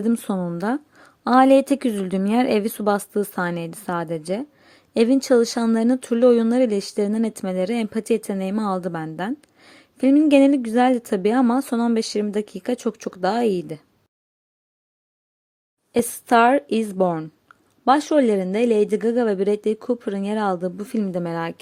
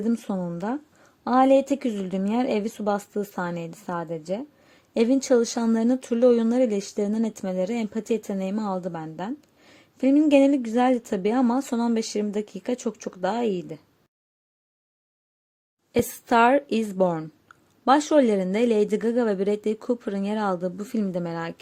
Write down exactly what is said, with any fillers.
sonunda. Aileye tek üzüldüğüm yer evi su bastığı sahneydi sadece. Evin çalışanlarını türlü oyunlar ile işlerinden etmeleri empati yeteneğimi aldı benden. Filmin geneli güzeldi tabii ama son on beş yirmi dakika çok çok daha iyiydi. A Star is Born. Başrollerinde Lady Gaga ve Bradley Cooper'ın yer aldığı bu filmi de merak